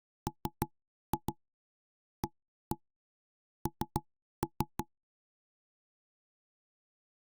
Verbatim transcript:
(no speech)